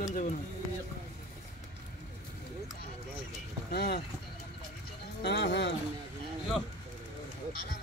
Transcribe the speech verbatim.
हाँ हाँ हाँ